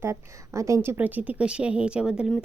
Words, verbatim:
त्यांची प्रचिती कशी आहे याच्याबद्दल मी